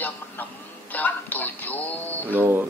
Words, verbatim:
jam enam, jam tujuh. Loh,